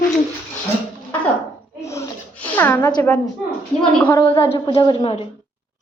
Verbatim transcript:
ଆସ ନା ନା ଯିବାନି ଘର ଆଜି ପୂଜା କରିମି ଆହୁରି